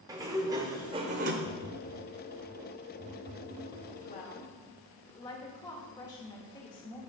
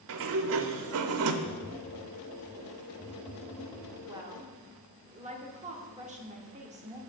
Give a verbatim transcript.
Wow. Like a clock brushing my face more.